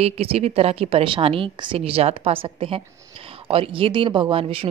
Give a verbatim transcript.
किसी भी तरह की परेशानी से निजात पा सकते हैं। और ये दिन भगवान विष्णु